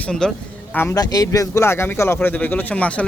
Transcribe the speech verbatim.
সুন্দর। আমরা এই ড্রেসগুলো আগামীকাল অফারে দেবো। এগুলো হচ্ছে মাশাআল্লাহ